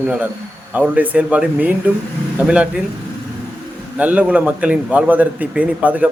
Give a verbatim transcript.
உரிமையாளர் அவருடைய செயல்பாடு மீண்டும் தமிழ்நாட்டில் நல்ல குல மக்களின் வாழ்வாதாரத்தை பேணி பாதுகாப்பு